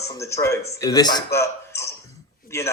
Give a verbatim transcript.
from the truth. This, the fact that, you know,